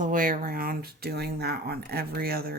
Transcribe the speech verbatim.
the way around, doing that on every other